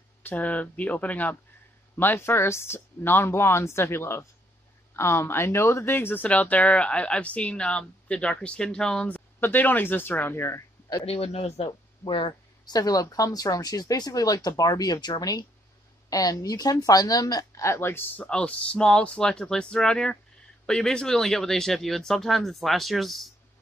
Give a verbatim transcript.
to be opening up my first non-blonde Steffi Love. Um, I know that they existed out there. I, I've seen um, the darker skin tones, but they don't exist around here. If anyone knows that where Steffi Love comes from, she's basically like the Barbie of Germany. And you can find them at like a small selected places around here, but you basically only get what they ship you. And sometimes it's last year's